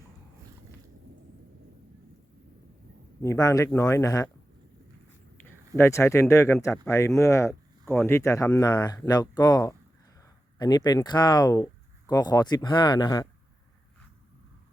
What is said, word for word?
มีบ้างเล็กน้อยนะฮะได้ใช้เทนเดอร์กำจัดไปเมื่อก่อนที่จะทำนาแล้วก็อันนี้เป็นข้าวกขสิบห้านะฮะ